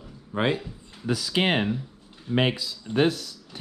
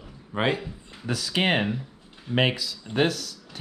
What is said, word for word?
right? The skin makes this